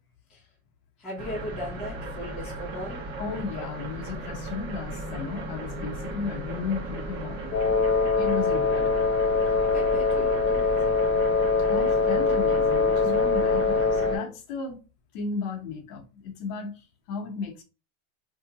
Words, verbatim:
Have you ever done that full disco ball? Oh yeah, the music festival last summer. I was mixing my room to the wall. It was incredible. I bet you looked amazing. I felt amazing, which is what matters. That's the thing about makeup. It's about how it makes